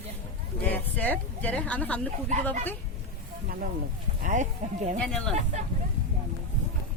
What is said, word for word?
Set, jadi anak-anak kubi itu apa tuh? Malam loh. Ay, nyanyi loh.